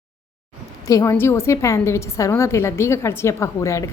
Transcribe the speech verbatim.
ਤੇ ਹੁਣ ਜੀ ਉਸੇ ਪੈਨ ਦੇ ਵਿੱਚ ਸਰੋਂ ਦਾ ਤੇਲ ਅੱਧੀ ਕੁ ਕੜਛੀ ਆਪਾਂ ਹੋਰ ਐਡ